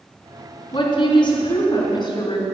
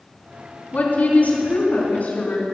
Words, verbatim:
What do you disapprove of, Mister Murton?